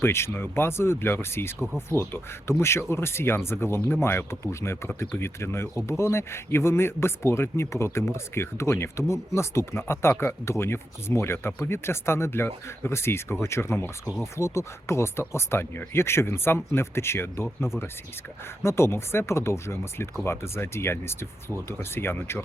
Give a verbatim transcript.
безпечною базою для російського флоту, тому що у росіян загалом немає потужної протиповітряної оборони і вони безпорадні проти морських дронів. Тому наступна атака дронів з моря та повітря стане для російського Чорноморського флоту просто останньою, якщо він сам не втече до Новоросійська. На тому все. Продовжуємо слідкувати за діяльністю флоту росіян у Чорному